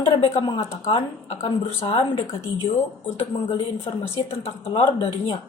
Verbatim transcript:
Rebecca mengatakan akan berusaha mendekati Joe untuk menggali informasi tentang telur darinya.